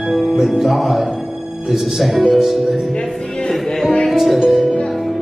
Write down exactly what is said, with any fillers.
But God is the same yesterday. Yes, He is. Today.